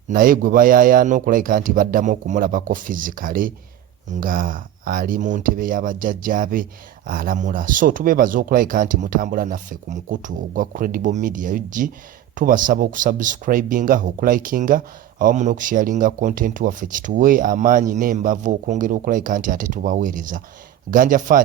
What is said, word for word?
naye gwe bayayaana okulabika nti baddamu okumulabako physically nga ali mu ntebe y'abajjajjaabe alamula. So tubebaza okulabika nti mutambula naffe ku mukutu ogwa Credible Media U G. Tubasaba okusubscribinga, okulikinga awamu n'okusharinga content waffe kituwe amaanyi n'embavu okwongera okulabika nti ate tubaweereza. Ganja